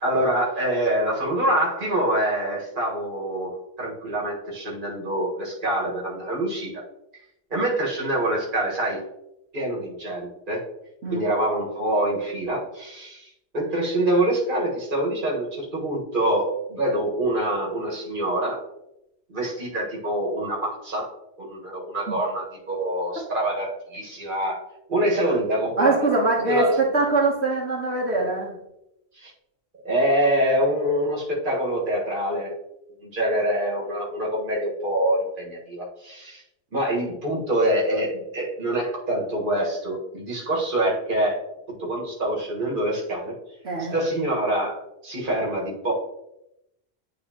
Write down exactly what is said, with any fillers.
Allora, eh, la saluto un attimo e stavo tranquillamente scendendo le scale per andare all'uscita e mentre scendevo le scale, sai, pieno di gente, quindi Mm. eravamo un po' in fila, mentre scendevo le scale ti stavo dicendo, a un certo punto vedo una, una signora vestita tipo una pazza, con una gonna tipo stravagantissima, una sindaco, Ah, scusa, ma che spettacolo stai andando a vedere? è uno spettacolo teatrale, in genere una, una commedia un po' impegnativa. Ma il punto è, è- è- non è tanto questo. Il discorso è che, appunto, quando stavo scendendo le scale, sta Eh. signora si ferma di botto